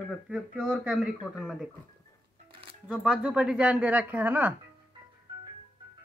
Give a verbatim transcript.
pure cambric cotton में देखो जो बाजू पर डिजाइन दे रखे है ना,